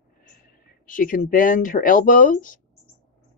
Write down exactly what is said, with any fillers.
She can bend her elbows